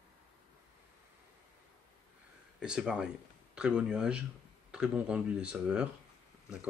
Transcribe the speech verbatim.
Et c'est pareil, très beau nuage, très bon rendu des saveurs, d'accord.